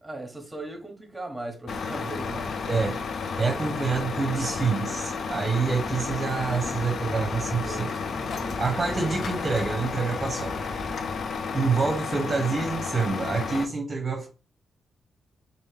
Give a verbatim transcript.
Ah, essa só ia complicar mais pra ficar feio. É, é acompanhado por desfiles. Aí aqui você já, você vai pegar com cem por cento. A quarta dica entrega, é uma entrega paçoca. Envolve fantasias de samba. Aqui você entregou a